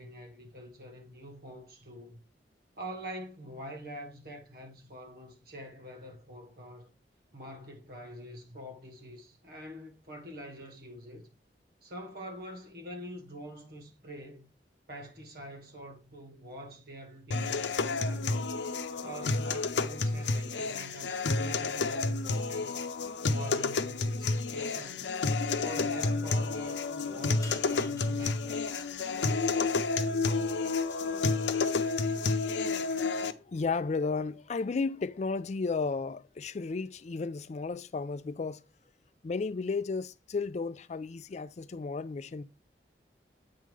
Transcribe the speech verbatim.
in agriculture in new forms too, uh, like mobile apps that helps farmers check weather forecast, market prices, crop disease, and fertilizers usage. Some farmers even use drones to spray pesticides or to watch their fields. Also, parents and children can share farming practices. Online farmers also learn management Yeah, brother. And I believe technology uh, should reach even the smallest farmers because many villagers still don't have easy access to modern machine.